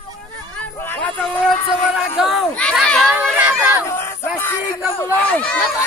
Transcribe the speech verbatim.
Watawan sa Waragaw! Plastic na bulong!